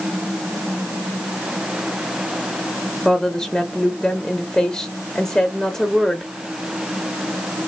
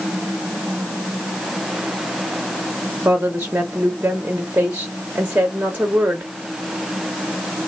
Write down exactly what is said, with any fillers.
Father De Smet looked them in the face and said not a word.